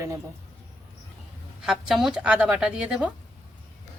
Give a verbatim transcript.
নেব। হাফ চামচ আদা বাটা দিয়ে দেব,